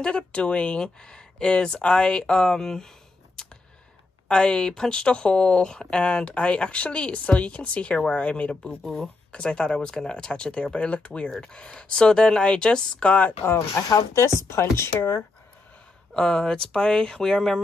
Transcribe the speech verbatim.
ended up doing is I um I punched a hole, and I actually, so you can see here where I made a boo-boo because I thought I was going to attach it there, but it looked weird. So then I just got, um, I have this punch here. Uh, it's by We Are Memory.